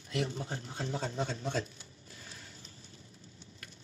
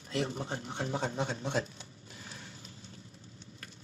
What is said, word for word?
Ayo makan, makan, makan, makan, makan.